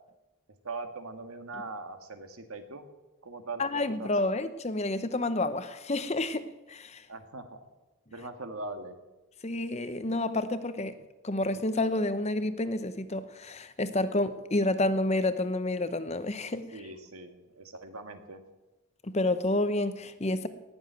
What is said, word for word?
Estaba tomándome una cervecita. ¿Y tú? ¿Cómo tal? ¿Cómo Ay, estás? provecho. Mira, yo estoy tomando agua. Es más saludable. Sí, no, aparte porque como recién salgo de una gripe, necesito estar con hidratándome, hidratándome, hidratándome. Sí, sí, exactamente. Pero todo bien. Y esa